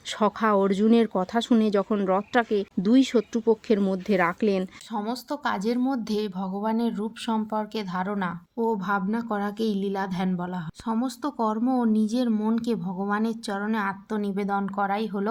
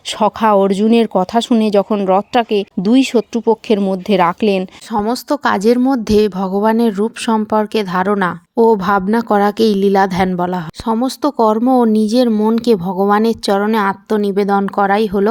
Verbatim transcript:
সখা অর্জুনের কথা শুনে যখন রথটাকে দুই শত্রুপক্ষের মধ্যে রাখলেন, সমস্ত কাজের মধ্যে ভগবানের রূপ সম্পর্কে ধারণা ও ভাবনা করাকেই লীলা ধ্যান বলা হয়। সমস্ত কর্ম ও নিজের মনকে ভগবানের চরণে আত্মনিবেদন করাই হলো